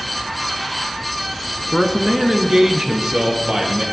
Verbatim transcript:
For if a man engage himself by